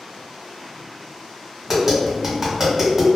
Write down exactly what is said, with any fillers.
(no speech)